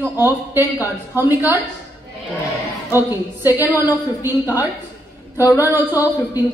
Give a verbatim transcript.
of ten cards. How many cards? ten. Okay. Second one of fifteen cards. Third one also of fifteen